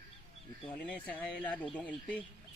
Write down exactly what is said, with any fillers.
Ito halina sa kaila Dodong L P.